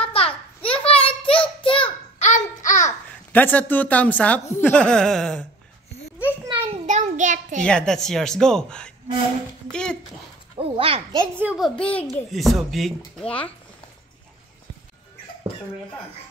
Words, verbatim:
Papa, give her a two, two thumbs up. That's a two thumbs up? Yeah. This man don't get it. Yeah, that's yours. Go. Eat. Oh, wow. That's super big. It's so big? Yeah.